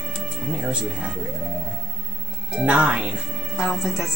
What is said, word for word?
How many arrows do we have right now, anyway? Nine. I don't think that's